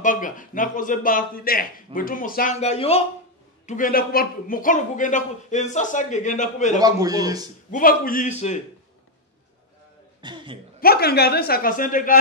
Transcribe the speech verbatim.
baga nakoze birthday bwe tumusanga yo tugenda kuba mukolo kugenda ku ensasa gegenda kubera guba kuyise paka ngate sakasente ka